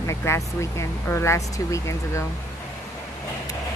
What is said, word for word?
like last weekend or last two weekends ago.